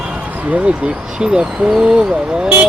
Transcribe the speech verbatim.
কিভাবে দেখছি দেখো বাবা।